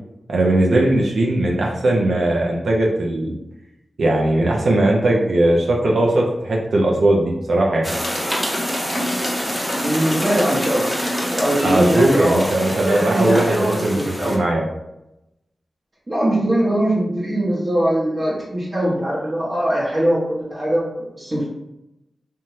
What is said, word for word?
انا بالنسبه لي نشرين من احسن ما انتجت ال... يعني من احسن ما انتج الشرق الاوسط في حته الاصوات دي بصراحه يعني. على فكره اه مثلا انا اول واحد مصري متفق قوي معايا. لا مش لدرجة إن هو مش متفقين، بس هو ال- مش قوي، عارف اللي هو اه هي حلوة وكل حاجة، بس مش